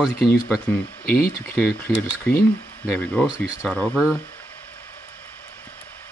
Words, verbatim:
You can use button A to clear, clear the screen. There we go, so you start over.